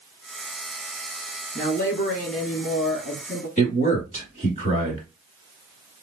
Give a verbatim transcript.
Now labor ain't any more a simple... It worked, he cried.